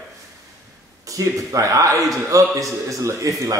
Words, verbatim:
kid, like our age and up, it's a, it's a little iffy. Like